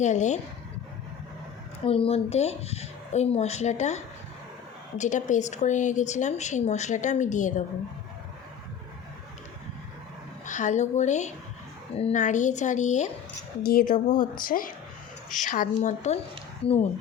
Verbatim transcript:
গেলে ওর মধ্যে ওই মশলাটা যেটা পেস্ট করে রেখেছিলাম সেই মশলাটা আমি দিয়ে দেবো। ভালো করে নাড়িয়ে চাড়িয়ে দিয়ে দেবো হচ্ছে স্বাদ মতন নুন।